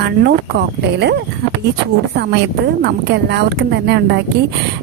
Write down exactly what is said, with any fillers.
Kannur cocktail. അപ്പോൾ ഈ ചൂട് സമയത്ത് നമുക്ക് എല്ലാവർക്കും തന്നെ ഉണ്ടാക്കി